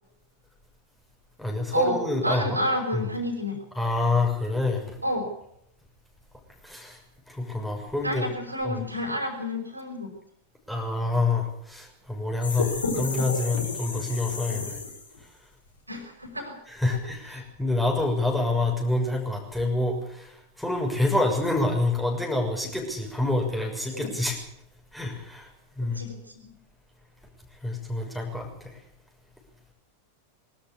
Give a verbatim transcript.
아니야, 어, 서로는 나는 알아? 알아보는 응. 편이긴 해. 아, 그래? 어, 그렇구나. 나는 그런데, 약간 그런 거 음, 잘 알아보는 편이고. 아, 머리 항상 감긴 하지만 좀 더 신경 써야겠네. 근데 나도, 나도 아마 두 번째 할 것 같아. 뭐, 손을 뭐 계속 안 씻는 거 아니니까 언젠가 뭐 씻겠지. 밥 먹을 때라도 씻겠지. 음, 그치, 그치. 그래서 두 번째 할 것 같아.